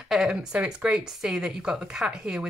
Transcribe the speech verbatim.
Um, so it's great to see that you've got the cat here with